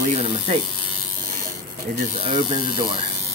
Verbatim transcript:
leaving a mistake. It just opens the door.